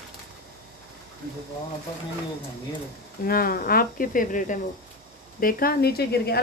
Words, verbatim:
हाँ आपके फेवरेट है वो, देखा नीचे गिर गया।